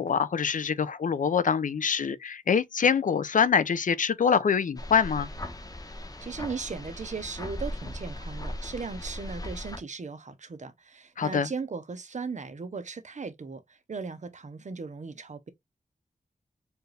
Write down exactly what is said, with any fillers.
啊，或者是这个胡萝卜当零食，诶，坚果、酸奶这些吃多了会有隐患吗？其实你选的这些食物都挺健康的，适量吃呢对身体是有好处的。那好的，坚果和酸奶如果吃太多，热量和糖分就容易超标。